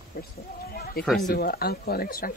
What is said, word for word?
Percent. You Percent. can do an alcohol extraction.